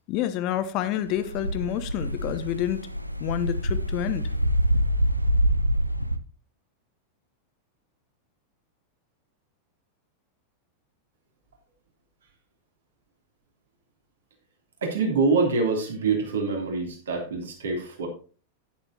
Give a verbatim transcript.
Yes, and our final day felt emotional because we didn't want the trip to end. Actually, Goa gave us beautiful memories that will stay forever.